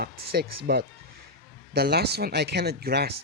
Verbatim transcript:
six, but the last one I cannot grasp.